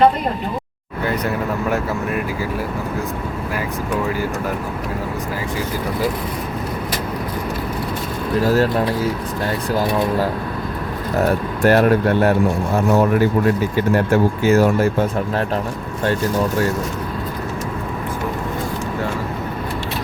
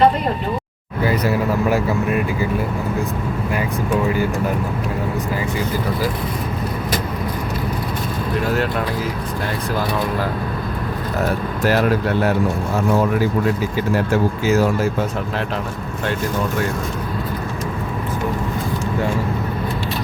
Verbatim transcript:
Guys, അങ്ങനെ നമ്മുടെ കമ്പനിയുടെ ടിക്കറ്റിൽ നമുക്ക് സ്നാക്സ് പ്രൊവൈഡ് ചെയ്തിട്ടുണ്ടായിരുന്നു. അങ്ങനെ നമുക്ക് സ്നാക്സ് കിട്ടിയിട്ടുണ്ട്. വിനോദ് ചേട്ടനാണെങ്കിൽ സ്നാക്സ് വാങ്ങാനുള്ള തയ്യാറെടുക്കല്ലായിരുന്നു. കാരണം ഓൾറെഡി പുള്ളി ടിക്കറ്റ് നേരത്തെ ബുക്ക് ചെയ്തുകൊണ്ട് ഇപ്പോൾ സഡനായിട്ടാണ് ഫ്ലൈറ്റിൽ നിന്ന് ഓർഡർ ചെയ്തത്. സോ ഇതാണ്